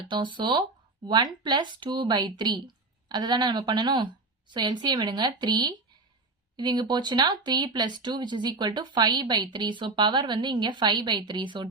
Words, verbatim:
So one plus two by three அதை தானே நம்ம பண்ணணும். ஸோ எல்சிஎம் எடுங்க த்ரீ, இது இங்கே போச்சுன்னா three plus two which is equal to five by three. So power வந்து இங்கே ஃபைவ் பை த்ரீ. ஸோ